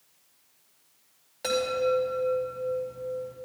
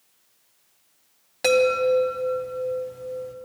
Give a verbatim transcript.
(no speech)